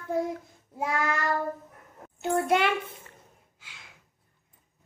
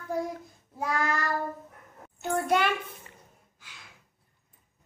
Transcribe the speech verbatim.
love students.